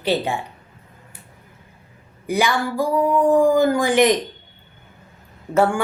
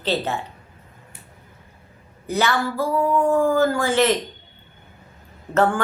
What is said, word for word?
केदार. लांबून मुले गम्मत